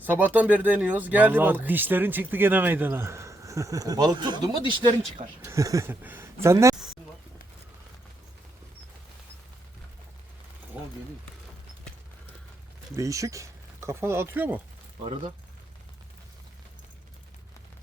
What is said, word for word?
Sabahtan beri deniyoruz. Geldi vallahi balık. Dişlerin çıktı gene meydana. Balık tuttun mu dişlerin çıkar. Sen ne? O geliyor. Değişik. Kafa atıyor mu? Arada.